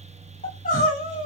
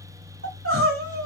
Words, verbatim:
(no speech)